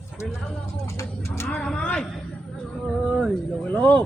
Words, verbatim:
Làm ơi. Ơi, lùi luôn.